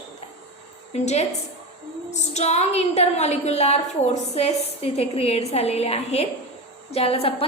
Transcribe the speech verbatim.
म्हणजेच strong intermolecular forces तिथे create झालेले आहेत, ज्यालाच आपण